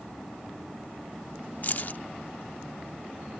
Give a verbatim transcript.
(no speech)